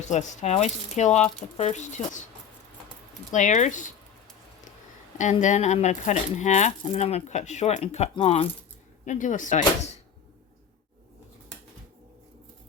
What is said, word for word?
list. I always peel off the first two layers, and then I'm going to cut it in half, and then I'm going to cut short and cut long. I'm going to do a slice.